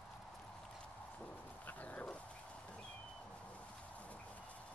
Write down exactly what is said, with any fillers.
(no speech)